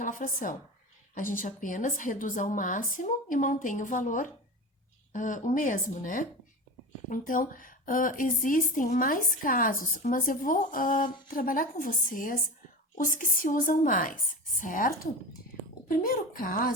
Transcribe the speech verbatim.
aquela fração. A gente apenas reduz ao máximo e mantém o valor uh, o mesmo, né? Então, uh, existem mais casos, mas eu vou uh, trabalhar com vocês os que se usam mais, certo? O primeiro caso